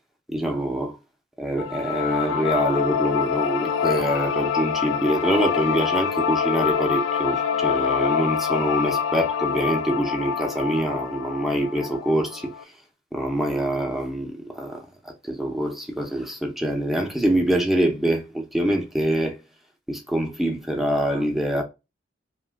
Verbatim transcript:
Diciamo è è reale perlomeno, comunque è raggiungibile. Tra l'altro mi piace anche cucinare parecchio, cioè non sono un esperto, ovviamente cucino in casa mia, non ho mai preso corsi, non ho mai ehm, eh, atteso corsi, cose di questo genere, anche se mi piacerebbe, ultimamente mi sconfinfera l'idea.